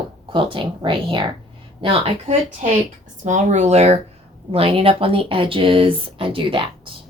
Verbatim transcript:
quilting right here. Now I could take a small ruler, line it up on the edges and do that.